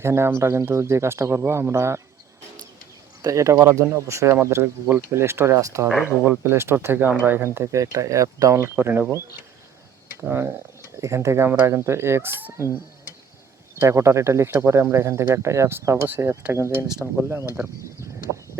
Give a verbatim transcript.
এখানে আমরা কিন্তু যে কাজটা করব, আমরা তো এটা করার জন্য অবশ্যই আমাদেরকে গুগল প্লে স্টোরে আসতে হবে। গুগল প্লে স্টোর থেকে আমরা এখান থেকে একটা অ্যাপ ডাউনলোড করে নেব। তো এখান থেকে আমরা কিন্তু এক্স রেকর্ডার এটা লিখলে পরে আমরা এখান থেকে একটা অ্যাপস পাবো। সেই অ্যাপসটা কিন্তু ইনস্টল করলে আমাদের